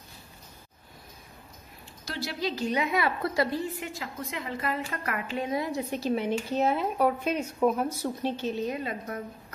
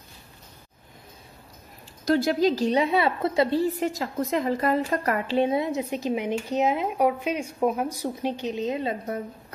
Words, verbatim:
तो जब ये गीला है आपको तभी इसे चाकू से हल्का हल्का काट लेना है, जैसे कि मैंने किया है, और फिर इसको हम सूखने के लिए लगभग